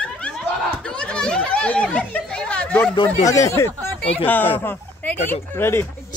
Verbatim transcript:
Don't, don't, don't. Okay. Okay. Uh, ready? Ready.